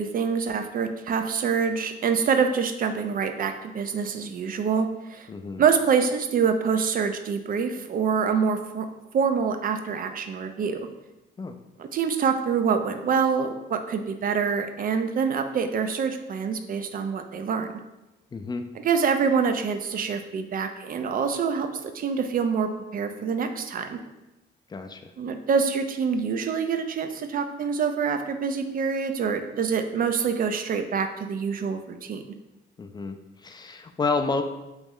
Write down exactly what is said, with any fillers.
things after a tough surge instead of just jumping right back to business as usual. Hmm. Most places do a post surge debrief or a more for- formal after action review. Oh, Teams talk through what went well, what could be better, and then update their surge plans based on what they learned. hmm It gives everyone a chance to share feedback and also helps the team to feel more prepared for the next time. gotcha. Now, does your team usually get a chance to talk things over after busy periods, or does it mostly go straight back to the usual routine? hmm Well, mo-